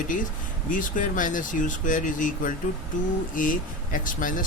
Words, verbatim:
it is b square minus u square is equal to two a x minus